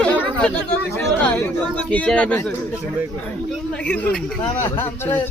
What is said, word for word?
kitchen